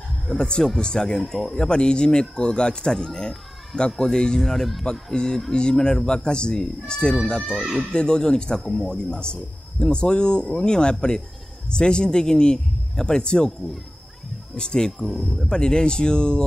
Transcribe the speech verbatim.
やっぱ強くしてあげんと、やっぱりいじめっ子が来たりね、学校でいじめられば、いじ、いじめられるばっかししてるんだと言って道場に来た子もおります。でもそういうにはやっぱり精神的にやっぱり強くしていく、やっぱり練習を